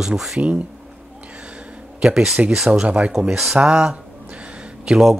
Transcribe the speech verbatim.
no fim, que a perseguição já vai começar, que logo